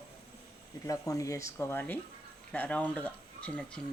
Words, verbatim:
ఇట్లా కొన్ని చేసుకోవాలి, ఇట్లా రౌండ్గా చిన్న చిన్న